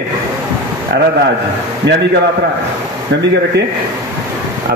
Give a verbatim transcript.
Era Haddad. Minha amiga lá atrás. Minha amiga era quê?